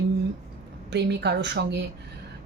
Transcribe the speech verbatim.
প্রেমে কারোর সঙ্গে